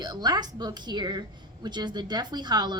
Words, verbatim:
Last book here, which is The Deathly Hallows.